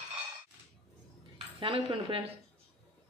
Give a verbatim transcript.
శనగపిండి ఫ్రెండ్స్.